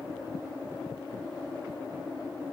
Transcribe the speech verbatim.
(no speech)